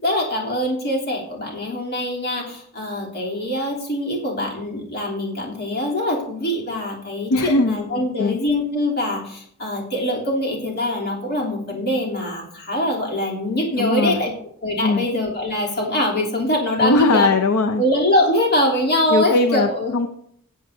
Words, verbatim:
Rất là cảm ơn chia sẻ của bạn ngày hôm nay nha. Ờ, cái, ơ, suy nghĩ của bạn làm mình cảm thấy, ơ, rất là thú vị và cái chuyện mà ranh giới Ừm. riêng tư và, ờ, tiện lợi công nghệ thực ra là nó cũng là một vấn đề mà khá là, gọi là, nhức Đúng nhối đấy, rồi. tại vì thời đại Ừm. bây giờ, gọi là, sống ảo với sống thật nó đã Đúng bị, ờ, rồi, đúng rồi. lẫn lộn hết vào với nhau Nhiều ấy, khi kiểu mà không